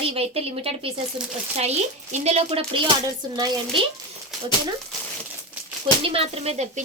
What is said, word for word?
ఇవైతే limited pieces వచ్చాయి, ఇందులో కూడా ప్రీ ఆర్డర్స్ ఉన్నాయండి. ఓకేనా, కొన్ని మాత్రమే తెప్పి